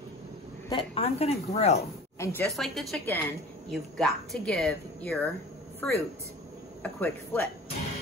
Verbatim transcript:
that I'm gonna grill. And just like the chicken, you've got to give your fruit a quick flip.